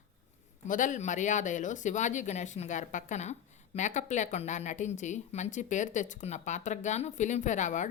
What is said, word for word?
మొదల్ మర్యాదలో శివాజీ గణేషన్ గారి పక్కన మేకప్ లేకుండా నటించి మంచి పేరు తెచ్చుకున్న పాత్రకు గాను ఫిలింఫేర్ అవార్డు